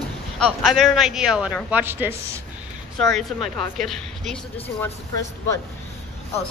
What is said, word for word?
Oh, I have an idea, Leonard. Watch this. Sorry, it's in my pocket. Diesel just wants to press the button.